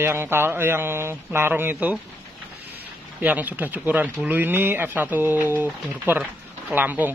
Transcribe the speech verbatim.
Yang yang narung itu yang sudah cukuran bulu ini F satu Dorper Lampung.